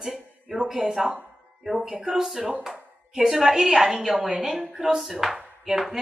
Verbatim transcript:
이렇게 해서 이렇게 크로스로 개수가 일이 아닌 경우에는 크로스로 얘는